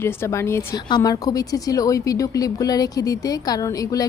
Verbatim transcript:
ড্রেসটা বানিয়েছি। আমার খুব ইচ্ছে ছিল ওই ভিডিও ক্লিপগুলো রেখে দিতে, কারণ এগুলো